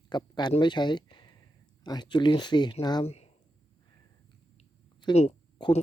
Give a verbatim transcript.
กับการไม่ใช้จุลินทรีย์น้ำซึ่งคุณ